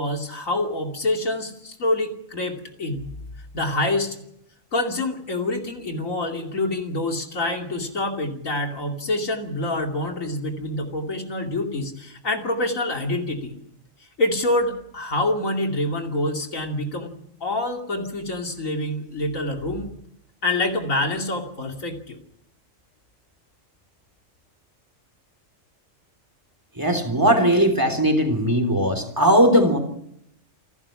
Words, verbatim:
Was how obsessions slowly crept in. The heist consumed everything involved, including those trying to stop it. That obsession blurred boundaries between the professional duties and professional identity. It showed how money driven goals can become all confusions, leaving little room and like a balance of perspective. Yes, what really fascinated me was how the